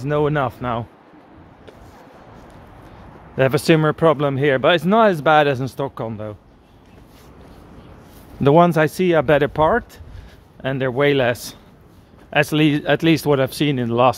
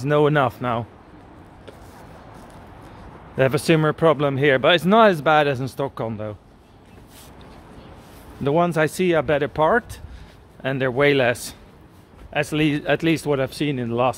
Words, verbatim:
No enough now. They have a similar problem here, but it's not as bad as in Stockholm though. The ones I see are better parked and they're way less. At least, at least what I've seen in the last